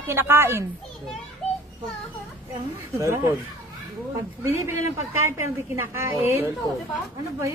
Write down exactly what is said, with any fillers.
kinakain? Cellphone. Pag binibili ng pagkain pero hindi kinakain. Oh, ano ba yun?